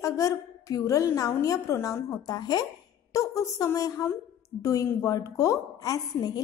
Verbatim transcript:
अगर plural noun या pronoun होता है तो उस समय हम डूइंग वर्ड को एस नहीं